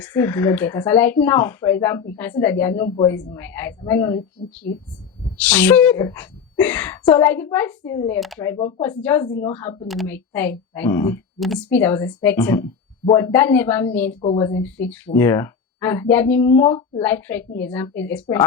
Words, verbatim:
still do not get us. So like now, for example, you can see that there are no boys in my eyes. Am I not looking cute? So like the boys still left, right? But of course, it just did not happen in my time, like mm. with, with the speed I was expecting. Mm-hmm. But that never meant God wasn't faithful. Yeah. And there have been more life-threatening examples, experiences.